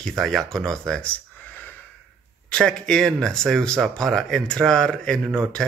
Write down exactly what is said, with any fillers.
quizá ya conoces. Check-in se usa para entrar en un hotel